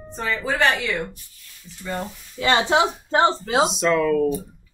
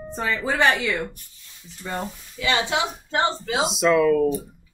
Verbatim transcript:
So, what about you, Mister Bill? Yeah, tell us, tell us, Bill. So,